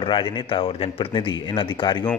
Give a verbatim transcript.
राजनेता और जनप्रतिनिधि इन अधिकारियों